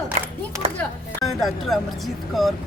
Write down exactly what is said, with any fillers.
doctor Amarjit Kaur